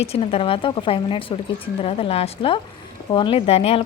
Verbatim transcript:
ఇచ్చిన తర్వాత ఒక ఫైవ్ మినిట్స్ ఉడికించిన తర్వాత లాస్ట్లో ఓన్లీ ధనియాల